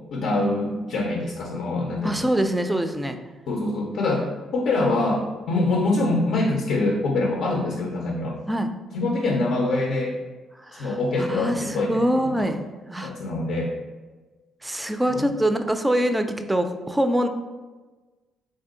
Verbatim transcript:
歌うじゃないですか。その、なんていうんあ、ですか。そうですね、そうですね。そうそうそう。ただ、オペラは、も、ももちろんマイクつけるオペラもあるんですけど、中には。はい。基本的には生声で、そのオケットを当あ、ててす声でっていうごい。やつあ、なので、すごい。ちょっとなんかそういうのを聞くと、訪問